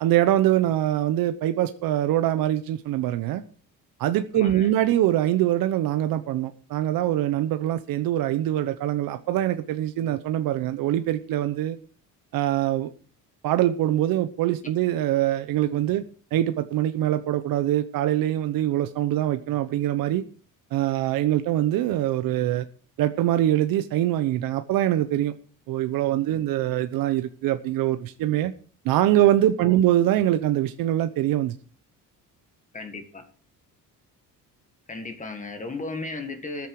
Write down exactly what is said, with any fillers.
அந்த இடம் வந்து நான் வந்து பைபாஸ் ப ரோடா மாறிடுச்சுன்னு சொன்னேன் பாருங்க. அதுக்கு ஆமாங்க. முன்னாடி ஒரு ஐந்து வருடங்கள் நாங்க தான் பண்ணோம். நாங்க தான் ஒரு நண்பர்கள்லாம் சேர்ந்து ஒரு ஐந்து வருட காலங்கள் அப்பதான் எனக்கு தெரிஞ்சுச்சு நான் சொன்னேன் பாருங்க. அந்த ஒலிபெருக்கில வந்து ஆ பாடல் போடும்போது போலீஸ் வந்து அ எங்களுக்கு வந்து நைட்டு பத்து மணிக்கு மேல போடக்கூடாது. காலையிலயும் வந்து இவ்வளோ சவுண்ட் தான் வைக்கணும் அப்படிங்கிற மாரி ஆ எங்கள்ட்ட வந்து ஒரு லெட்டர் மாரி எழுதி சைன் வாங்கிக்கிட்டாங்க. அப்பதான் எனக்கு தெரியும். ஓ! இவ்வளோ வந்து இந்த இதெல்லாம் இருக்கு அப்படிங்கிற ஒரு விஷயமே, நாங்க வந்து ஓ! பண்ணும்போது தான் எங்களுக்கு அந்த விஷயங்கள்லாம் தெரிய வந்துச்சு. கண்டிப்பா. கண்டிப்பாங்க. ரொம்பவுமே வந்துட்டு